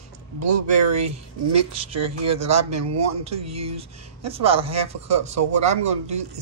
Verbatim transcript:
blueberry mixture here that I've been wanting to use. It's about a half a cup. So what I'm going to do is